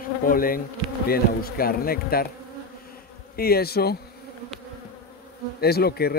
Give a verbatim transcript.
polen, viene a buscar néctar y eso es lo que